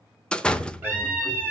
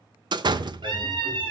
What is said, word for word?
(no speech)